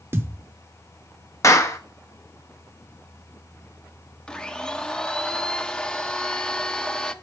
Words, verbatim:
(no speech)